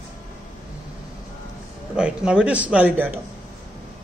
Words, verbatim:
Right, now it is valid data.